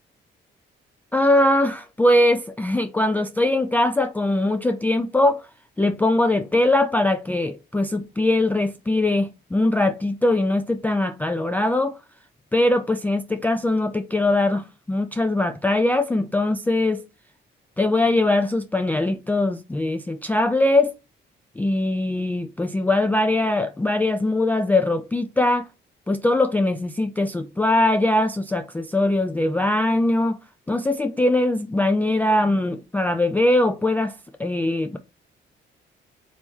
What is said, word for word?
Ah, pues cuando estoy en casa con mucho tiempo, le pongo de tela para que pues su piel respire un ratito y no esté tan acalorado, pero pues en este caso no te quiero dar muchas batallas, entonces te voy a llevar sus pañalitos desechables y pues igual varias, varias mudas de ropita, pues todo lo que necesite, su toalla, sus accesorios de baño. No sé si tienes bañera mm, para bebé o puedas eh,